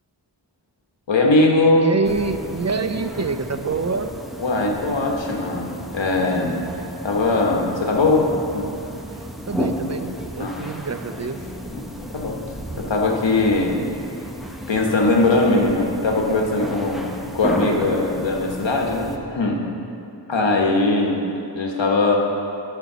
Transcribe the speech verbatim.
Oi, E amigo. aí, e aí, amiga, tá boa? Uai, tô ótimo. É, tava, você tá bom? Tô bem também, tudo tranquilo, graças a Deus. Tá bom. Eu tava aqui pensando, lembrando, amigo, tava conversando com, com a amiga da minha cidade, né? Hum. Aí a gente tava